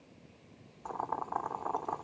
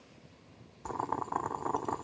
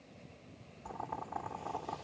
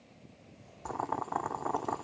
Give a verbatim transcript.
(no speech)